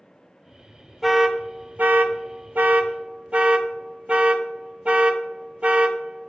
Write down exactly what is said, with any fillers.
(no speech)